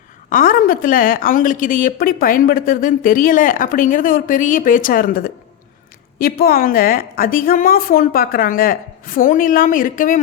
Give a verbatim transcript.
ஆரம்பத்தில் அவங்களுக்கு இதை எப்படி பயன்படுத்துறதுன்னு தெரியலை அப்படிங்கிறது ஒரு பெரிய பேச்சாக இருந்தது. இப்போது அவங்க அதிகமாக ஃபோன் பார்க்குறாங்க, ஃபோன் இல்லாமல் இருக்கவே